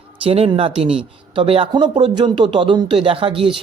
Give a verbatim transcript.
চেনেন না তিনি। তবে এখনও পর্যন্ত তদন্তে দেখা গিয়েছে